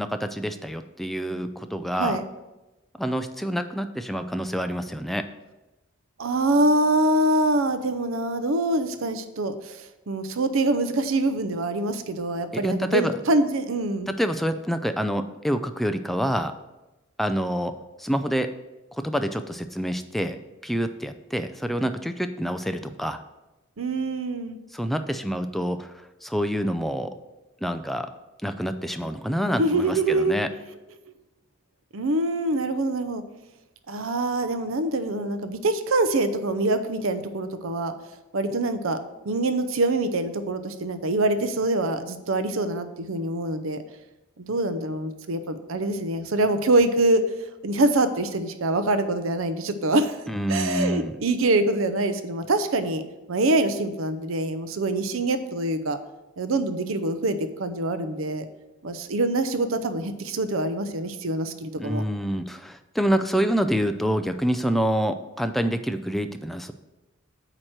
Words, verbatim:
な形でしたよっていうことが、はい。あの、必要なくなってしまう可能性はありますよね。ああ、でもな、どうですかね、ちょっと、うん、想定が難しい部分ではありますけど、やっぱえ、り、あ、例えば完全うん。例えばそうやってなんか、あの、絵を描くよりかは、あの、スマホで言葉でちょっと説明して、ピューってやって、それをなんかチュチュって直せるとか、うーん。そうなってしまうと、そういうのもなんかなくなってしまうのかななんて思いますけどね。うーん、なるほどなるほど。ああ、でもなんだろうな、なんか美的感性とかを磨くみたいなところとかは、割となんか人間の強みみたいなところとしてなんか言われてそうではずっとありそうだなっていう風に思うので、どうなんだろう、つやっぱあれですね、それはもう教育に携わってる人にしか分かることではないんで、ちょっとうーん。言い切れることではないですけど、ま、確かに、ま、エーアイ の進歩なんてね、もうすごい日進月歩というか、なんかどんどんできること増えていく感じはあるんで、ま、すいろんな仕事は多分減ってきそうではありますよね、必要なスキルとうーかも。ん。でもなんかそういうので言うと、逆にその簡単にできるクリエイティブなそ